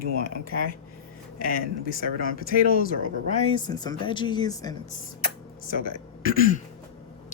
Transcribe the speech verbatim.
you want, okay? And we serve it on potatoes or over rice and some veggies, and it's so good.